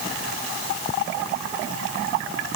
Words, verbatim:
(no speech)